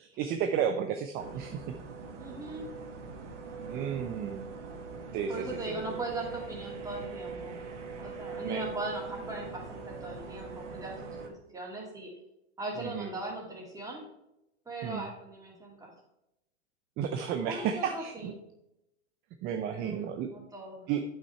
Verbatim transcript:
Y sí te creo, porque así son. Ujú. Mm, sí, Por sí, eso sí, te digo, sí. no puedes dar tu opinión todo el tiempo. O sea, yo me Me, puedo enojar con el paciente todo el tiempo, pues ya son sus decisiones y a veces los ujú, mandaba a nutrición, pero, ay, mm. pues ni me hacían caso. Me, Uno que otro sí, me pero imagino. no, no todos.